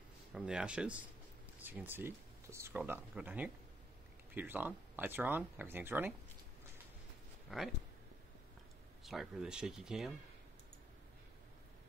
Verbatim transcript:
from the ashes. As you can see, just scroll down, go down here. Computer's on, lights are on, everything's running. Alright. Sorry for the shaky cam.